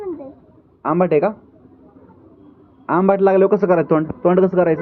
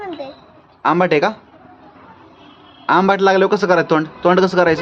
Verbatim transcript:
आंबट आहे का? आंबट लागल्यावर कसं करायचं? तोंड तोंड कसं करायचं?